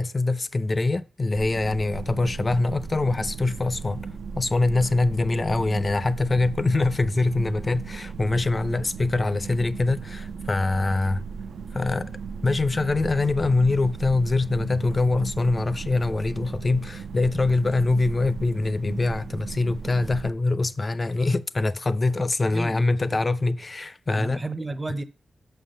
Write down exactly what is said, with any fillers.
الإحساس ده في اسكندرية، اللي هي يعني يعتبر شبهنا أكتر، وما حسيتوش في أسوان. أسوان الناس هناك جميلة قوي يعني. أنا حتى فاكر كنا في جزيرة النباتات وماشي معلق سبيكر على صدري كده. ف... ف ماشي مشغلين أغاني بقى منير وبتاع وجزيرة نباتات وجو أسوان ومعرفش إيه، أنا ووليد وخطيب. لقيت راجل بقى نوبي واقف بي- من اللي بيبيع تماثيل وبتاع، دخل ويرقص معانا يعني. أنا اتخضيت أصلا، اللي هو يا عم أنت تعرفني. انا فلا. بحب الاجواء دي.